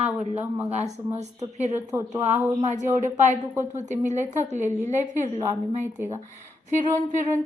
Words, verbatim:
आवडलं. मग असं मस्त फिरत होतो. आहो माझे एवढे पाय दुखत होते, मी लय थकलेली, लय फिरलो आम्ही माहिती आहे का. फिरून फिरून